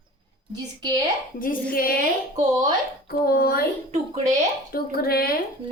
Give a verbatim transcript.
जिसके जिसके कोई कोई टुकड़े टुकड़े